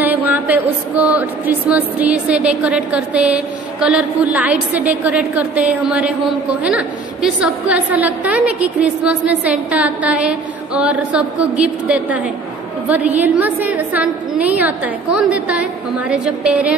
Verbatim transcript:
वहाँ पे उसको क्रिसमस ट्री से डेकोरेट करते हैं, कलरफुल लाइट से डेकोरेट करते हैं हमारे होम को, है ना। फिर सबको ऐसा लगता है ना कि क्रिसमस में सेंटा आता है और सबको गिफ्ट देता है, पर रियल में से नहीं आता है। कौन देता है? हमारे जो पेरेंट्स